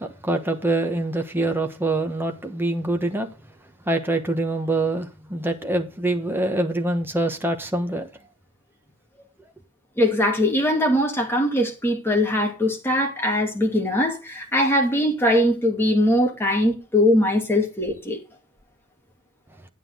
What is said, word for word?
uh, caught up uh, in the fear of uh, not being good enough. I try to remember that every everyone's uh, starts somewhere. Exactly. Even the most accomplished people had to start as beginners. I have been trying to be more kind to myself lately.